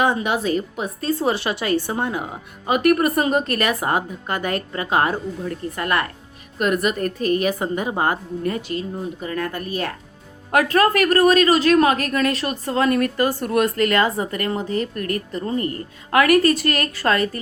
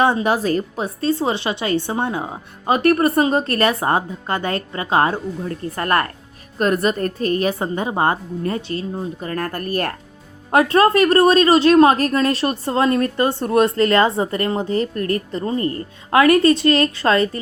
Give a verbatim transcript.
अंदाजे पस्तीस वर्षाच्या इसमानं अतिप्रसंग केल्याचा धक्कादायक प्रकार उघडकीस आलाय. कर्जत येथे या संदर्भात गुन्ह्याची नोंद करण्यात आली आहे. अठरा फेब्रुवारी रोजी माघी गणेशोत्सवानिमित्त सुरू असलेल्या जत्रेमध्ये पीडित तरुणी आणि तिची एक शाळेतील